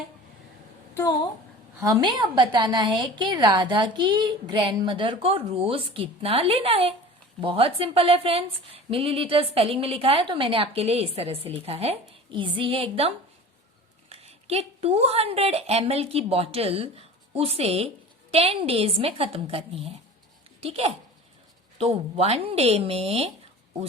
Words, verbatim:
तो हमें अब बताना है कि राधा की ग्रैंडमदर को रोज कितना लेना है। बहुत सिंपल है फ्रेंड्स। मिलीलीटर स्पेलिंग में लिखा है तो मैंने आपके लिए इस तरह से लिखा है, इजी है एकदम, कि दो सौ एम एल की बॉटल उसे टेन डेज में खत्म करनी है। ठीक है, तो वन डे में